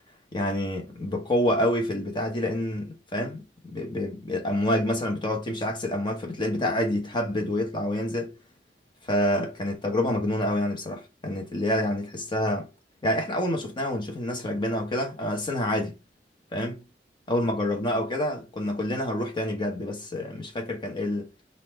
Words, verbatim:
يعني بقوة قوي في البتاع دي، لأن فاهم ب- ب- الأمواج مثلا بتقعد تمشي عكس الأمواج، فبتلاقي البتاع قاعد يتهبد ويطلع وينزل. فكانت تجربة مجنونة قوي يعني بصراحة، كانت اللي هي يعني تحسها، يعني احنا أول ما شفناها ونشوف الناس راكبينها وكده حسيناها عادي، فاهم. أول ما جربناها أو كده كنا كلنا هنروح تاني بجد، بس مش فاكر كان ايه